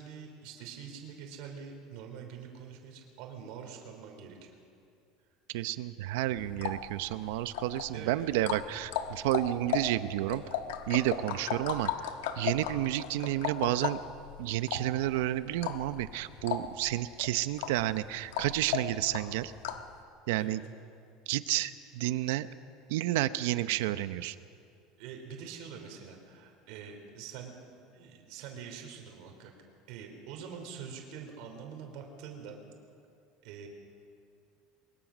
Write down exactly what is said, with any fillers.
işte şey için de geçerli, normal günlük konuşma için. Abi maruz kalman gerekiyor. Kesinlikle her gün gerekiyorsa maruz kalacaksın. Evet. Ben bile bak İngilizce biliyorum, iyi de konuşuyorum ama yeni bir müzik dinleyiminde bazen yeni kelimeler öğrenebiliyorum abi. Bu seni kesinlikle hani kaç yaşına gelirsen gel. Yani git dinle, illaki yeni bir şey öğreniyorsun. E, bir de şey oluyor mesela, e, sen sen de yaşıyorsundur muhakkak. E, o zaman sözcüklerin anlamına baktığında e,